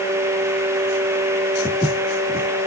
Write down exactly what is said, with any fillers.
(no speech)